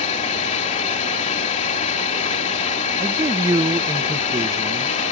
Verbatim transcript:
I give you, in conclusion,